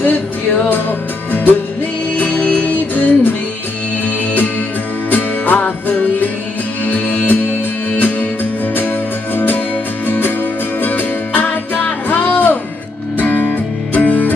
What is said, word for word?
if you believe in me. I believe. I got home